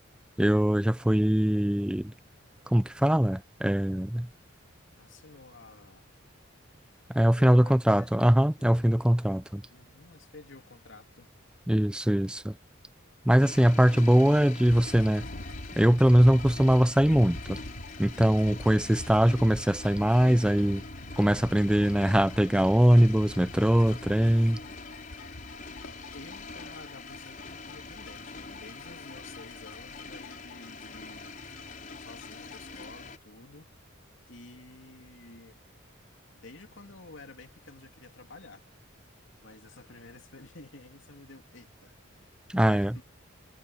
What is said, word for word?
Eu já fui. Como que fala? É, Assinou a. é o final do contrato. Aham, é o fim do contrato. Uhum, expediu o contrato. Isso, isso. Mas assim, a parte boa é de você, né? Eu, pelo menos, não costumava sair muito. Então, com esse estágio, eu comecei a sair mais, aí começa a aprender, né, a pegar ônibus, metrô, trem. Eu já, já fui sempre muito independente, né? Desde os meus seis anos eu já dirigi sozinho pra escola, tudo. E desde quando eu era bem pequeno eu já queria trabalhar. Mas essa primeira experiência me deu. Eita! Ah, é.